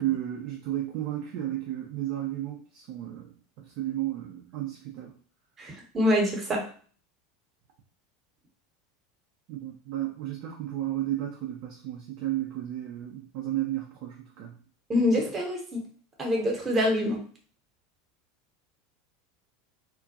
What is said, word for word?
que je t'aurais convaincu avec euh, mes arguments qui sont euh, absolument euh, indiscutables. On va dire ça. Bon, bah, j'espère qu'on pourra redébattre de façon aussi calme et posée euh, dans un avenir proche en tout cas. J'espère aussi, avec d'autres arguments.